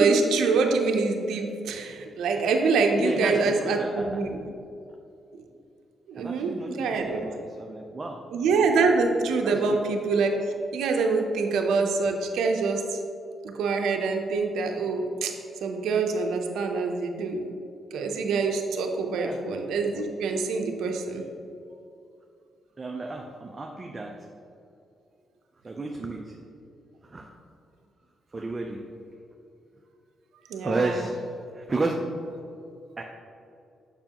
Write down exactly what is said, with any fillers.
It's true. What do you mean is deep? Like I feel like you Yeah, guys that's the are point. I, I, actually. I've actually Mm-hmm. Go noticed a lot of ahead. things. So I'm like, wow, Yeah, that's the truth that's about people. Like you guys ever think about such? You guys just go ahead and think that oh, some girls understand as they do. Because you guys talk over your phone. That's the difference seeing the person. and I'm like, ah, I'm happy that we're going to meet for the wedding. Or else, Yeah. because